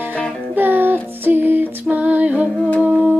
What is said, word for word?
that it's my home.